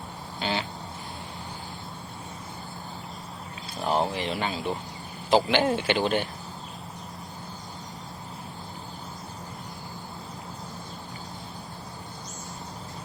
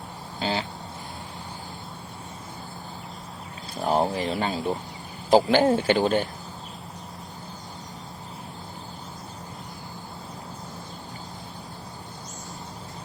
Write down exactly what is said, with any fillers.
เอาไงเดี๋ยวนั่งดูตกเด้อแกดูเด้อ